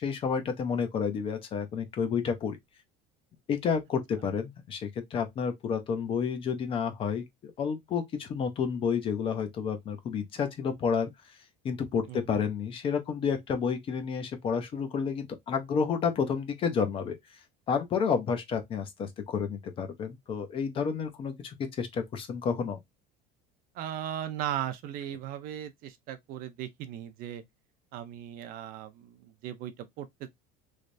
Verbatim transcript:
সেই সময়টাতে মনে করায় দিবে, আচ্ছা এখন একটু ওই বইটা পড়ি। এটা করতে পারেন। সেক্ষেত্রে আপনার পুরাতন বই যদি না হয়, অল্প কিছু নতুন বই যেগুলা হয়তোবা আপনার খুব ইচ্ছা ছিল পড়ার কিন্তু পড়তে হুম, হুম। পারেননি। সেরকম দুই এক টা বই কিনে নিয়ে এসে পড়া শুরু করলে কিন্তু আগ্রহটা প্রথম দিকে জন্মাবে। তারপরে অভ্যাসটা আপনি আস্তে, আস্তে করে নিতে পারবেন। তো এই ধরনের কোন কিছু কি চেষ্টা করছেন কখনো? আ না আসলে এইভাবে চেষ্টা করে দেখিনি যে আমি আম যে বইটা পড়তে